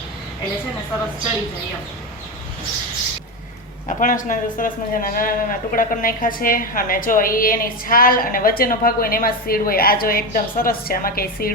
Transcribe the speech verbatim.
એટલે છે ને સરસ ચડી જાય એમ. આ ફણસના સરસ મજાના નાના નાના ટુકડા કરી નાખ્યા છે અને જો એ એની છાલ અને વચ્ચેનો ભાગ હોય ને એમાં સીડ હોય. આ જો એકદમ સરસ છે, આમાં કંઈ સીડ